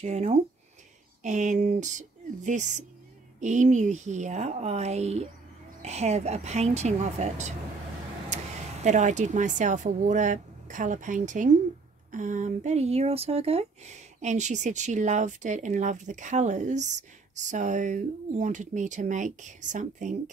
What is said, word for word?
journal. And this emu here, I have a painting of it that I did myself, a watercolour painting um, about a year or so ago, and she said she loved it and loved the colours, so wanted me to make something